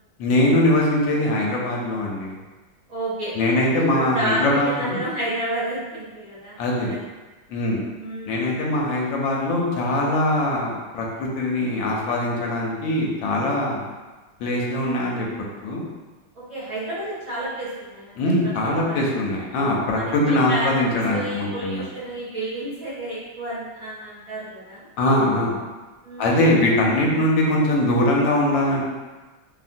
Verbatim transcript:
నేను నివసించేది హైదరాబాద్‌లో అండి. ఓకే. నేనైతే మా దానికి హైదరాబాద్‌లో తగ్గడం హైదరాబాదే అంతే గదా! అదే. హ్మ్. హ్మ్. నేనైతే మా హైదరాబాద్‌లో చాలా ప్రకృతిని ఆస్వాదించడానికి చాలా ప్లేస్‌లు ఉన్నాయని జెప్పొచ్చు. ఓకే. హైదరాబాద్‌లో చాలా ప్లేసులున్నాయా? హ్మ్. చాలా ప్రకృతిని ప్లేస్‌లున్నాయి. ఆ! మనకి ప్రకృతిని ఫ్యాక్టరీస్, ఆస్వాదించడానికి ఈ ముఖ్యంగా. పొల్యూషన్, ఈ బిల్డింగ్సే ఎక్కువ అని అని అంటారు గదా! ఆ! ఆ! హ్మ్. అదే వీటన్నిటి నుండి కొంచెం దూరంగా ఉండాలని